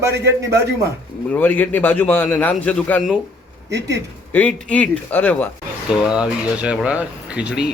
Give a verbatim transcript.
મારી ગેટની બાજુમાં મારી ગેટની બાજુમાં અને નામ છે દુકાનનું ઈટ ઈટ ઈટ ઈટ. અરે વાહ. તો આવી જશે આપણા ખીચડી.